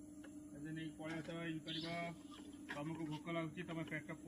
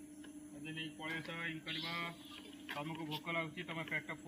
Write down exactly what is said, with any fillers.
नहीं पलैस इन कर तुमको भोक लगुच तुम पेट